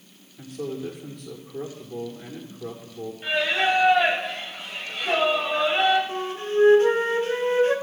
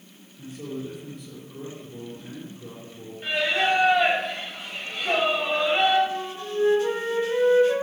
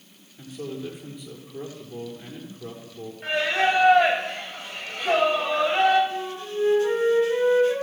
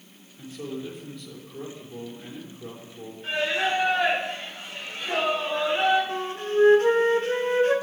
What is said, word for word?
And so the difference of corruptible and incorruptible